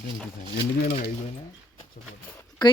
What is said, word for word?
ఎన్ని చేయను ఐదు